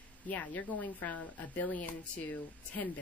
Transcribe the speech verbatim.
yeah, you're going from a billion to ten billion.